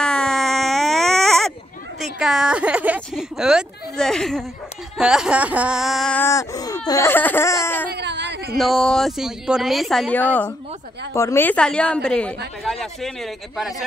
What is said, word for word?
tiga, no, si por mí salió, por mí salió, hombre.